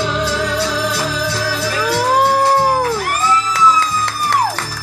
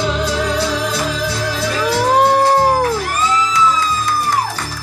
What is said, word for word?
(no speech)